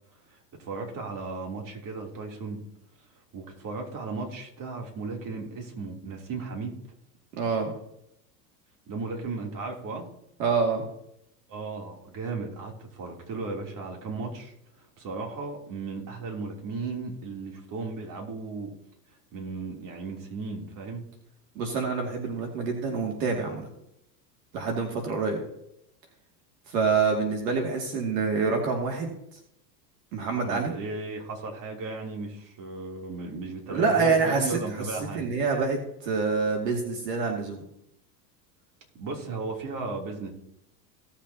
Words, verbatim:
اتفرجت على ماتش كده لتايسون، واتفرجت على ماتش تعرف ملاكم اسمه نسيم حميد. اه. ده ملاكم انت عارفه اه؟ اه. اه جامد، قعدت اتفرجت له يا باشا على كام ماتش. بصراحة من أحلى الملاكمين اللي شفتهم بيلعبوا من يعني من سنين، فاهم؟ بص، انا انا بحب الملاكمه جدا ومتابع ملاكمه لحد من فتره قريبه. فبالنسبه لي بحس ان رقم واحد محمد طب انت علي. ايه حصل حاجة يعني مش م- مش بتتابعها لا كويس يعني يعني ولا حسيت متابعها حسيت ان عادي؟ هي بقت بيزنس زياده عن اللزوم. بص هو فيها بيزنس